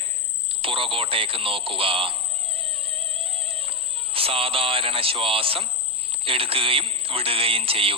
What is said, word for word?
പുറകോട്ടേക്ക് നോക്കുക. സാധാരണ ശ്വാസം എടുക്കുകയും വിടുകയും ചെയ്യുക.